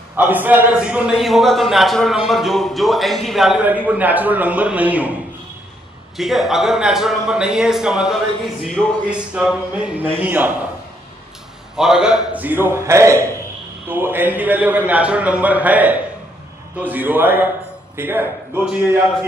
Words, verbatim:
अब इसमें अगर जीरो नहीं होगा तो नेचुरल नंबर जो जो n की वैल्यू आएगी वो नेचुरल नंबर नहीं होगी, ठीक है। अगर नेचुरल नंबर नहीं है इसका मतलब है कि जीरो इस टर्म में नहीं आता, और अगर जीरो है तो n की वैल्यू अगर नेचुरल नंबर है तो जीरो आएगा, ठीक है। दो चीजें याद रखिए।